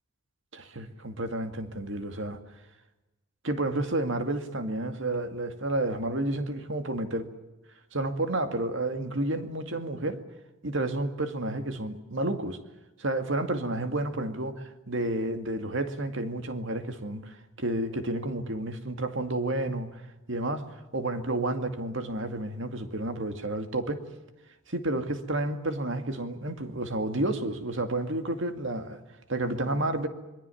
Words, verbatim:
Es completamente entendible, o sea, que por ejemplo esto de Marvels también, o sea, la, esta, la de las Marvel yo siento que es como por meter, o sea, no por nada, pero eh, incluyen mucha mujer y tal vez son personajes que son malucos. O sea, fueran personajes buenos, por ejemplo, de, de los X-Men, que hay muchas mujeres que son, que, que tienen como que un, un trasfondo bueno y demás. O por ejemplo, Wanda, que es un personaje femenino que supieron aprovechar al tope. Sí, pero es que traen personajes que son, em, o sea, odiosos. O sea, por ejemplo, yo creo que la, la Capitana Marvel